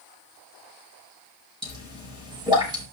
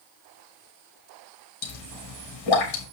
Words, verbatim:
(no speech)